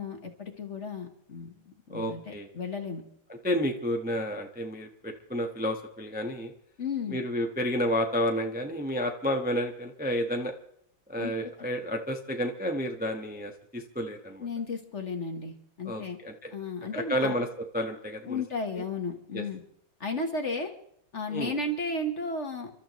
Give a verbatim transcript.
ఎప్పటికి గూడా హ్మ్. అంటే ఓకే. వెళ్ళలేము. అంటే మీకు నా అంటే మీరు పెట్టుకున్న ఫిలాసఫీలు గాని, హ్మ్. మీరు పెరిగిన వాతావరణం గాని, మీ ఆత్మాభిమానానికి గనుక ఏదన్నా ఆహ్, అంతే ఎ అడ్డొస్తే గనుక మీరు దాన్ని అసలు తీసుకోలేరనమాట. నేను తీసుకోలేనండి. అంటే ఓకే. అంటే ఆ! అంటే రకరకాల ఆహ్, మనస్తత్వాలుంటాయి గదా! ఉంటాయి. మనుషులకి. అవును. యెస్. హ్మ్. అయినా సరే ఆహ్, హ్మ్. నేనంటే ఏంటో